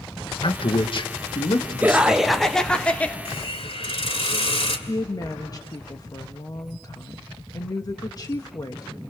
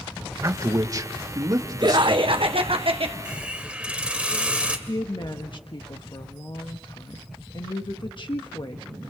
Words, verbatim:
After which, he lifted the skull. He had managed people for a long time, and neither the chief Wei